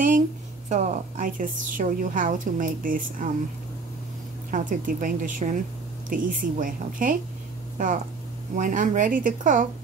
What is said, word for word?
thing. So I just show you how to make this, um, how to debone the shrimp the easy way, okay? So when I'm ready to cook,